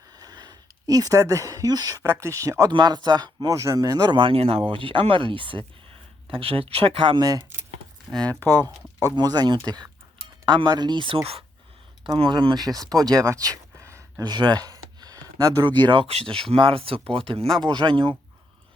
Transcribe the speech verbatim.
I wtedy już praktycznie od marca możemy normalnie nałodzić amarlisy. Także czekamy po odmłodzeniu tych amarlisów. To możemy się spodziewać, że na drugi rok, czy też w marcu po tym nawożeniu